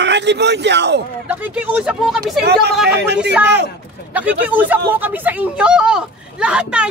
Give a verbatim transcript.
Angat libonya oh! Nakikiusap po kami sa inyo mga kapulisan! Nakikiusap po kami sa inyo! Lahat tayo!